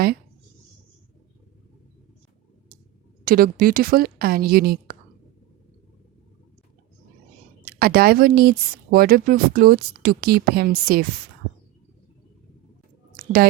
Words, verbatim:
to look beautiful and unique. A diver needs waterproof clothes to keep him safe.